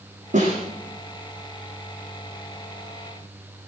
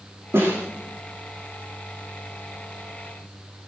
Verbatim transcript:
(no speech)